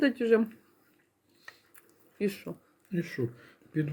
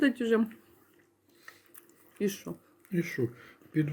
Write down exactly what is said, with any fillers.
Дать уже. І що? І що?